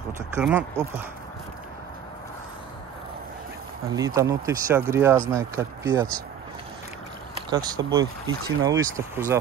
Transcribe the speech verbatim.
Вот так карман, опа. Алита, ну ты вся грязная, капец. Как с тобой идти на выставку завтра?